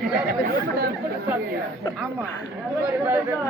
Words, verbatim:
ஆமா